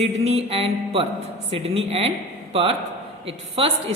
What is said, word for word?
Sydney and Perth. Sydney and Perth. It first